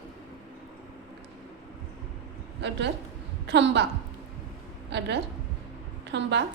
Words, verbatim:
अडर खंबा, अडर खंबा.